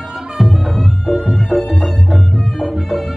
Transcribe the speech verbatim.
(no speech)